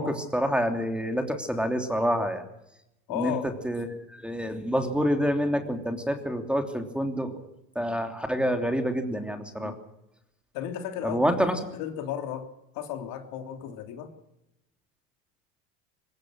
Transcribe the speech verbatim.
موقف الصراحة يعني لا تُحسَد عليه صراحة يعني، إن أنت آه. ت الباسبور يضيع منّك وأنت مسافر وتقعد في الفندق، فحاجة غريبة جدًا يعني صراحة. طَب أنت فاكر طَب هو أنت أول ما مثلًا سافرت برّه حصل معاك مواقف غريبة؟